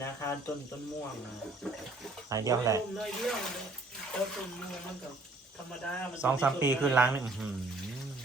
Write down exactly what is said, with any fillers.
ราคาต้นต้นม่วงนะหลายเดียวแหละน้อยเดียวต้นม่วงมันกับธรรมดาสองสามปีขึ้นล้างหนึ่ง